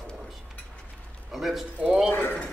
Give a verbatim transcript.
Amidst all the